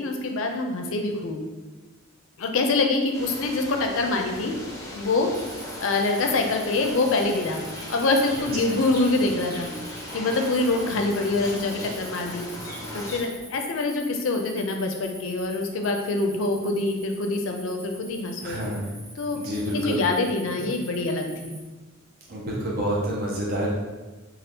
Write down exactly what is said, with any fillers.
उसके बाद हम हँसे भी खूब। और कैसे लगी कि उसने जिसको टक्कर मारी थी वो लड़का साइकिल पे वो पहले गिरा और वो ऐसे उसको घूर घूर के देख रहा था कि मतलब पूरी रोड खाली पड़ी और जाके टक्कर मार दी। तो फिर ऐसे वाले जो किस्से होते थे ना बचपन के, और उसके बाद फिर उठो खुद ही, फिर खुद ही संभलो, फिर खुद ही हंसो। हाँ। तो जी, ये जो बिल्कुल। यादें थी ना ये बड़ी अलग थी। बिल्कुल, बहुत मज़ेदार